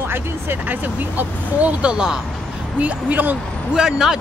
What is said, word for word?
I didn't say that. I said we uphold the law. We we don't. We are not